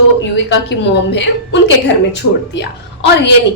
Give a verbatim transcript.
जो युविका की मॉम है उनके घर में छोड़ दिया और ये